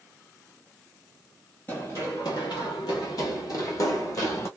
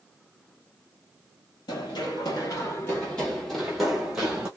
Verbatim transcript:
(no speech)